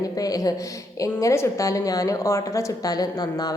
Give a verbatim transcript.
ഇനിയിപ്പോൾ എങ്ങനെ ചുട്ടാലും ഞാൻ ഓട്ടട ചുട്ടാലും നന്നാവില്ല.